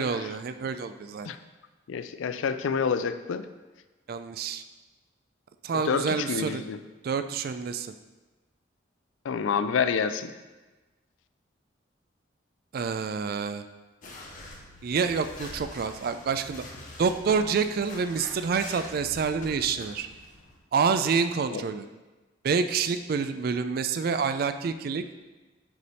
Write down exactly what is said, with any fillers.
oluyor. Hep öyle oluyor zaten. Yaş Yaşar Kemal olacaktı. Yanlış. Tamam, dört güzel bir soru. dört üç öndesin. Tamam abi, ver gelsin. Ee, ya yok, bu çok rahat. Abi, başka da. doktor Jekyll ve mister Hyde adlı eserde ne işlenir? A. Zihin kontrolü. B. Kişilik bölün bölünmesi ve ahlaki ikilik.